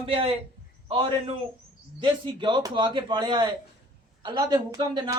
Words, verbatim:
ਪਿਆ ਹੈ ਔਰ ਇਹਨੂੰ ਦੇਸੀ ਘਿਓ ਖਵਾ ਕੇ ਪਾਲਿਆ ਹੈ। अल्लाह के हुक्म के नाल